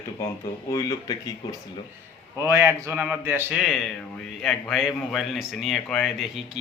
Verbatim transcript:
একটু পর্যন্ত ওই লোকটা কি করছিল? ও একজন আমার দেশে ওই এক ভাই মোবাইল নিছে, নিয়ে কয় দেখি কি